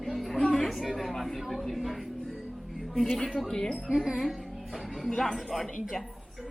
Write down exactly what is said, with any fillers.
Hı hı. İnceliği çok iyi. Hı hı. Güzelmiş bu arada ince.